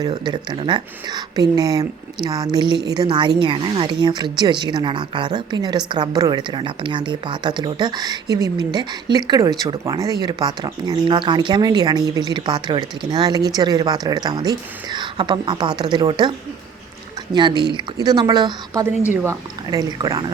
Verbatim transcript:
ഒരു ഇതെടുത്തിട്ടുണ്ട്. പിന്നെ നെല്ലി, ഇത് നാരങ്ങയാണ്, നാരങ്ങ ഫ്രിഡ്ജ് വെച്ചിരിക്കുന്നതുകൊണ്ടാണ് ആ കളറ്. പിന്നെ ഒരു സ്ക്രബ്ബറും എടുത്തിട്ടുണ്ട്. അപ്പോൾ ഞാൻ ഈ പാത്രത്തിലോട്ട് ഈ വിമ്മിൻ്റെ ലിക്വിഡ് ഒഴിച്ചു കൊടുക്കുകയാണ്. ഇത് ഈ ഒരു പാത്രം ഞാൻ നിങ്ങളെ കാണിക്കാൻ വേണ്ടിയാണ് ഈ വലിയൊരു പാത്രം എടുത്തിരിക്കുന്നത്, അല്ലെങ്കിൽ ചെറിയൊരു പാത്രം എടുത്താൽ മതി. അപ്പം ആ പാത്രത്തിലോട്ട് ഞാൻ ഇത് നമ്മൾ പതിനഞ്ച് രൂപയുടെ ലിക്വിഡാണ്